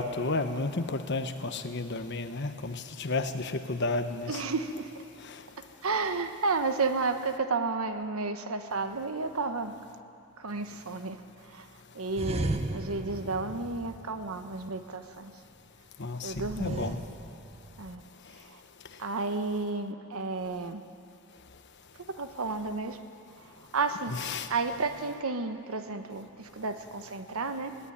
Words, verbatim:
É muito importante conseguir dormir, né? Como se tu tivesse dificuldade nisso. É, mas teve uma época que eu tava meio estressada e eu tava com insônia. E os vídeos dela me acalmavam, as meditações. Ah, sim, é bom. É. Aí, é... o que eu tava falando mesmo? Ah, sim. Aí, pra quem tem, por exemplo, dificuldade de se concentrar, né?